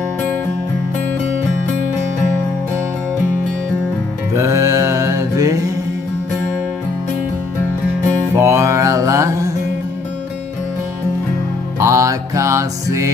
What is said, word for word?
Worthy for a land I can't see.